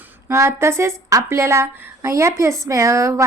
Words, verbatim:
तसेच आपल्याला या फेस